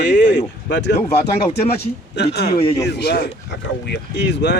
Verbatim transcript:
Eh, but no vatanga utema chi itiyo yeyo kushe akauya. Izwa